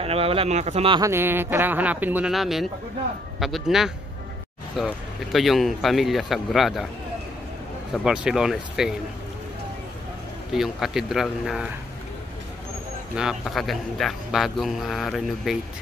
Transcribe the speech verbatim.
Nawawala mga kasamahan eh, kailangan hanapin muna namin. Pagod na. So, ito yung Pamilya Sagrada sa Barcelona, Spain. Ito yung katedral na napakaganda, bagong uh, renovate.